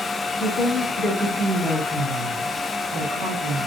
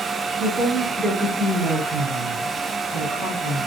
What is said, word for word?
Within the Bikini Lake Area, the continent.